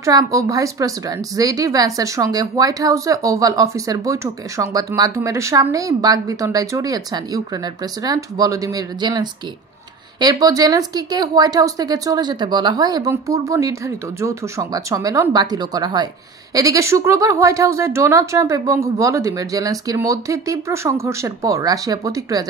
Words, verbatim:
Trump ও vice president JD ভ্যান্সের সঙ্গে white হাউসে oval অফিসের বৈঠকে সংবাদ মাধ্যমের সামনেই বাগবিতণ্ডায় জড়িয়েছেন ইউক্রেনের প্রেসিডেন্ট ভলোদিমির জেলেনস্কি। এরপর জেলেনস্কিকে হোয়াইট হাউস থেকে চলে যেতে বলা হয় এবং পূর্ব নির্ধারিত যৌথ সংবাদ সম্মেলন বাতিল করা হয়। এদিকে শুক্রবার হোয়াইট হাউসে ডোনাল্ড ট্রাম্প এবং ভলোদিমির জেলেনস্কির মধ্যে তীব্র সংঘর্ষের পর রাশিয়া প্রতিক্রিয়া